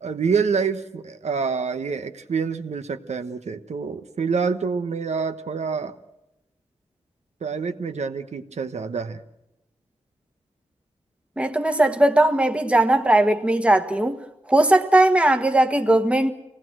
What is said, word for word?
Real life आ, ये experience मिल सकता है मुझे। तो फिलहाल तो मेरा थोड़ा प्राइवेट में जाने की इच्छा ज्यादा है। मैं तुम्हें सच बताऊं, मैं भी जाना प्राइवेट में ही चाहती हूँ। हो सकता है मैं आगे जाके गवर्नमेंट